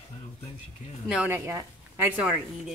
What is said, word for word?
I don't think she can. No, not yet. I just don't want her to eat it.